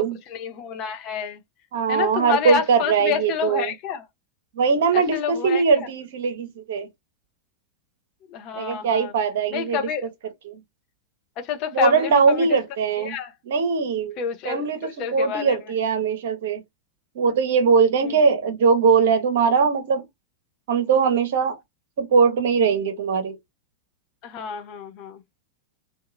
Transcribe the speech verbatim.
कुछ नहीं होना है, है ना? हाँ, हर तुम्हारे कोई कर आसपास रहा भी है ये ऐसे तो। लोग हैं क्या? वही ना, मैं ऐसे लोग डिस्कस ही हैं नहीं क्या? करती इसीलिए किसी से। मैं क्या हाँ क्या ही हाँ। फायदा है नहीं किसी से कभी। डिस्कस करके। अच्छा, तो मॉरल फैमिली में डाउन कभी ही डिस्कस करते हैं। किया नहीं, फ्यूचर फैमिली तो फ्यूचर के सपोर्ट ही बारे में? करती है हमेशा से। वो तो ये बोलते हैं हम्म। कि जो गोल है तुम्हारा, मतलब हम तो हमेशा सपोर्ट में ही रहेंगे तुम्हारी। हाँ हाँ हाँ।